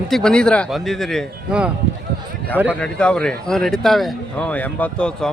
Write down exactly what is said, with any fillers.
ಇಂತಿಗೆ ಬಂದಿದ್ರಾ? ಬಂದಿದ್ದೀರಿ. ಹಾಂ, ವ್ಯಾಪಾರ ನಡೀತಾವ್ರಿ? ಹಾಂ, ನಡೀತಾವೆ. ಹ್ಞೂ, ಎಂಬತ್ತು